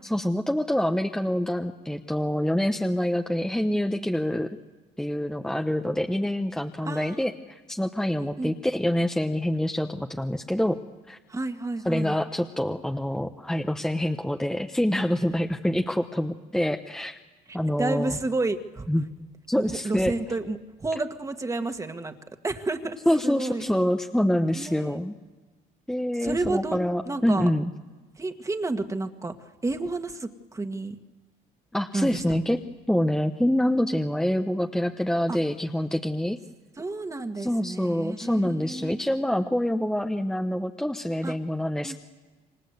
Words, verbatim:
そうそう、もともとはアメリカのだん、えっと、よねん生の大学に編入できるっていうのがあるので、にねんかん短大でああ、その単位を持っうん。ていってよねん生に編入しようと思ってたんですけど、はいはいそれはい。がちょっと、あの、はい、路線変更でフィンランドの大学に行こうと思って、あだいぶの、すごい、うんそうですね。路線と、もう方角も違いますよね、もうなんかそうそうそうすごい。そう、そうなんですよ。で、そそれはどん、こから、なんか、うんうん。フィン、フィンランドってなんか、英語話す国あ、なんでそうですね。結したっけ？構ね、フィンランド人は英語がペラペラで、基あ、本的に。そうなんでそうすそう、そうなんですよ。ね。一応まあ、公用語はフィンランド語とスウェーデン語あ、なんです。